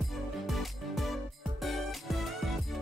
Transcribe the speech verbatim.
(no speech)